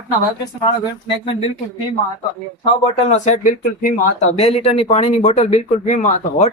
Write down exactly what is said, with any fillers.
Vibration વાળો મેગમેન્ટ બિલકુલ ફ્રીમાં હતો. છ બોટલનો સેટ બિલકુલ ફ્રીમાં હતો. બે લીટરની પાણીની બોટલ બિલકુલ ફ્રીમાં હતો.